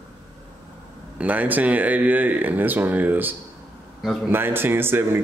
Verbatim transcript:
nineteen eighty-eight, and this one is nineteen seventy.